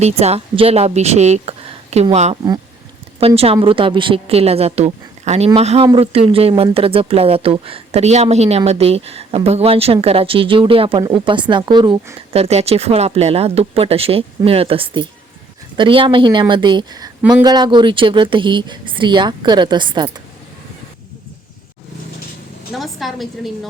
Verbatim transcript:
चा जलाभिषेक किंवा पंचामृताभिषेक केला जातो आणि महामृत्युंजय मंत्र जपला जातो। तर या महिन्यामध्ये भगवान शंकराची जेवढी आपण उपासना करू तर त्याचे फळ आपल्याला दुप्पट असे मिळत असते। तर या महिन्यामध्ये मंगळागौरीचे व्रतही स्त्रिया करत असतात। नमस्कार मैत्रिणींनो,